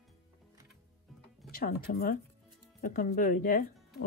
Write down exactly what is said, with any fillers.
çantamı bakın böyle